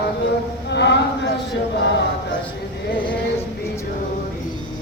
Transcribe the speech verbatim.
আকাশ বাতাস দেশ